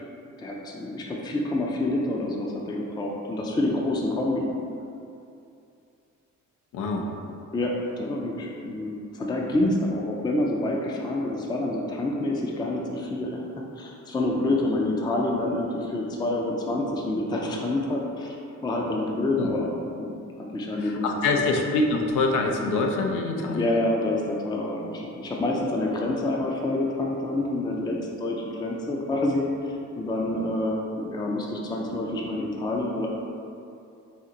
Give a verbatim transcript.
Der hat, ich glaube, vier Komma vier Liter oder sowas hat der gebraucht. Und das für den großen Kombi. Wow. Ja, das war wirklich. Von daher ging es dann auch, wenn man so weit gefahren ist. Es war dann so tankmäßig gar nicht so viel. Es war nur blöd, wenn man in Italien dann irgendwie für zwei Euro zwanzig einen Liter getankt hat. War halt dann blöd, aber hat mich halt. Ach, da ist der Sprit noch teurer als in Deutschland in Italien? Ja, ja, da ist der teurer. Ich habe meistens an der Grenze einmal voll getankt, an der letzten deutschen Grenze quasi. Und dann äh, ja, musste ich zwangsläufig mal in Italien oder